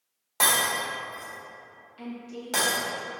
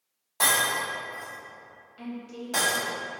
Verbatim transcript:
and take